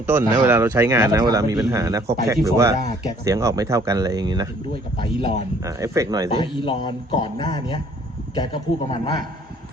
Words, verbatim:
ต้นนะเวลาเราใช้งานนะเวลามีปัญหานะคอกแคกหรือว่าเสียงออกไม่เท่ากันอะไรอย่างงี้นะด้วยกับปาอีลอนอ่าเอฟเฟกต์หน่อยสิปาอีลอนก่อนหน้านี้แกก็พูดประมาณว่า